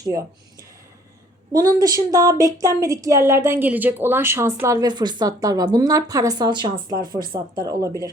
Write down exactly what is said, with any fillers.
başlıyor. Bunun dışında beklenmedik yerlerden gelecek olan şanslar ve fırsatlar var. Bunlar parasal şanslar, fırsatlar olabilir.